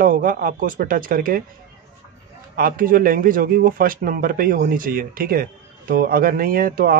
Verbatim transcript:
होगा आपको उस पर टच करके आपकी जो लैंग्वेज होगी वो फर्स्ट नंबर पे ही होनी चाहिए, ठीक है। तो अगर नहीं है तो आप